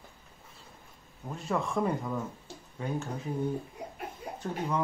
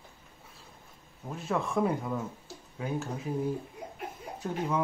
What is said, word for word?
我就叫喝面条的原因，可能是因为这个地方